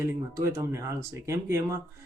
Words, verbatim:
સેલિંગમાં તોય તમને હાલશે, કેમ કે એમાં